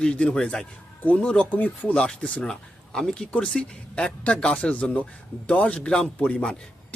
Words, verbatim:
ত্রিশ দিন হয়ে যায়, কোনো রকমই ফুল আসতেছিল না। আমি কি করছি, একটা গাছের জন্য দশ গ্রাম পরিমাণ